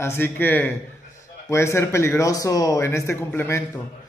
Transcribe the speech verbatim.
Así que puede ser peligroso en este complemento.